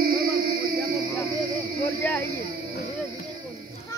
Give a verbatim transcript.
मुर्गिया है ये